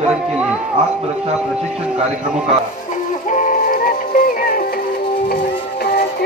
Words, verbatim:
के लिए आत्मरक्षा प्रशिक्षण कार्यक्रमों का